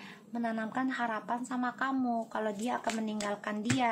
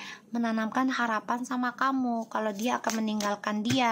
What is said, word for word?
menanamkan harapan sama kamu kalau dia akan meninggalkan dia.